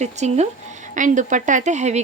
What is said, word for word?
stitching and dupatta అయితే heavy